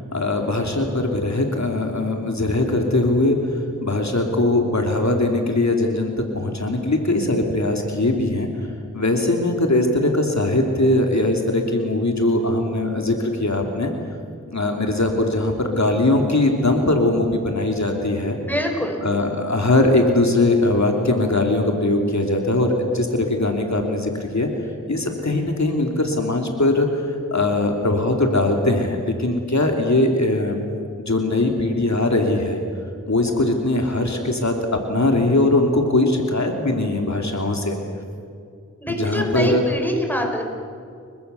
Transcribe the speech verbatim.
अ, भाषा पर विरह का अ अ, ज़िरह करते हुए भाषा को बढ़ावा देने के लिए या जन-जन तक पहुँचाने के लिए कई सारे प्रयास किए भी हैं। वैसे में अगर इस तरह का साहित्य या इस तरह की मूवी जो हमने ज़िक्र किया आपने अ, मिर्ज़ापुर जहाँ पर गालियों की दम पर वो मूवी बनाई जाती है। बिल्कुल। अ, हर एक दूसरे अ, वाक्य में गालियों का प्रयोग किया जाता है और जिस तरह के गाने का आपने ज़िक्र किया, ये सब कहीं न कहीं मिलकर समाज पर अ, प्रभाव तो डालते हैं। लेकिन क्या ये अ, जो नई पीढ़ी आ रही है, वो इसको जितने हर्ष के साथ अपना रही है और उनको कोई शिकायत भी नहीं है भाषाओं से, देखिए, जहाँ जो नई पर पीढ़ी की बात